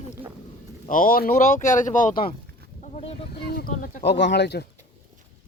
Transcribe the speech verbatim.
ਉਹ ਨੂਰਾ ਉਹ ਕਿਆਰੇ ਚ ਪਾਓ ਤਾਂ ਉਹ ਗਾਂ ਵਾਲੇ ਚ